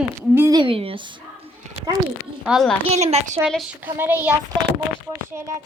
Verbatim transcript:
Biz de bilmiyoruz. Valla. Gelin bak şöyle şu kamerayı yaslayın, boş boş şeyler